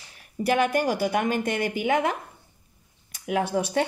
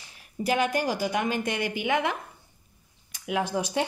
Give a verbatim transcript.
Ya la tengo totalmente depilada, las dos cejas.